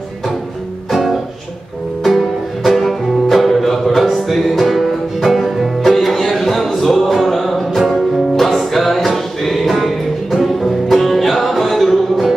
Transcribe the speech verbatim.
Когда простым и нежным взором